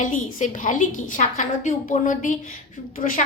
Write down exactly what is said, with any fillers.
valley, সেই valley কি শাখা নদী উপনদী প্রশাখা